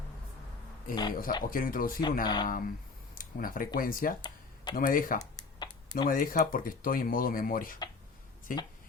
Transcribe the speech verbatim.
eh, o sea, o quiero introducir una, una frecuencia, no me deja, no me deja porque estoy en modo memoria, ¿sí?